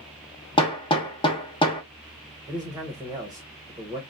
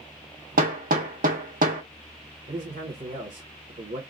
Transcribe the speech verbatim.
It isn't anything else but the work